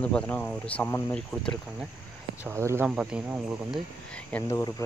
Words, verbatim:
வந்து பார்த்தீங்கன்னா ஒரு சம்மன் மாதிரி கொடுத்துருக்காங்க. ஸோ அதில் தான் பார்த்தீங்கன்னா உங்களுக்கு வந்து எந்த ஒரு